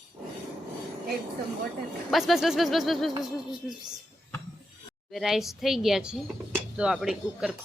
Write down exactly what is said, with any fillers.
બસ બસ બસ બસ બસ બસ બસ બસ બસ બસ બસ rice થઈ ગયા છે તો આપણે કુકર